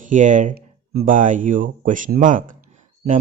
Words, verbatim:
here by you question mark.